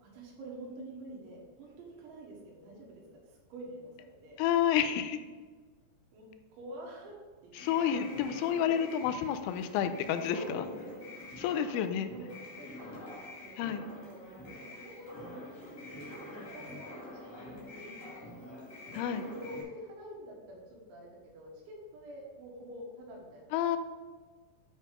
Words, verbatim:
私これ本当に無理で、本当に辛いですけど大丈夫ですかってすっごい念をされて、はい。もう怖って言って、そういう、でもそう言われるとますます試したいって感じですか？そうですよね。はい。はい。ああ。